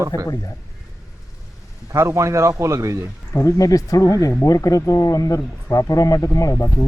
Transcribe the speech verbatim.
પડી જાય, ખારું પાણી તારો આખો અલગ રહી જાય. ભરૂચમાં બી સ્થળ શું છે, બોર કરે તો અંદર વાપરવા માટે તો મળે, બાકી